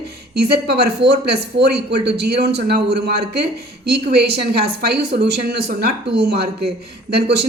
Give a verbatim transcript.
z power four plus four equal to zero ன்னு சொன்னா one mark. Equation has five solution ன்னு சொன்னா two mark. then question